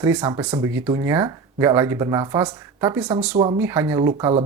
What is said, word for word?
istri sampai sebegitunya, nggak lagi bernafas, tapi sang suami hanya luka lebam